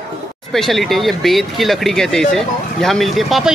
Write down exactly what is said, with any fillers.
Speciality है, ये बेत की लकड़ी कहते हैं इसे, यहाँ मिलती है। पापा